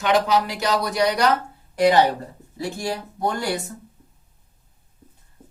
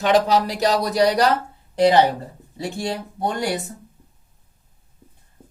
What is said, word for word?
Third form में क्या हो जाएगा, एराइव्ड। लिखिए, पोलिश